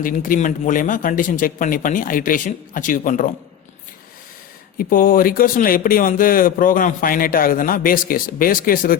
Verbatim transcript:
அந்த இன்க்ரிமெண்ட் மூலமா condition check பண்ணி பண்ணி ஐட்ரேஷன் அச்சீவ் பண்ணுறோம். இப்போது ரிகர்ஷனில் எப்படி வந்து ப்ரோக்ராம் ஃபைனைட் ஆகுதுன்னா பேஸ் கேஸ் பேஸ் கேஸ் இருக்கிற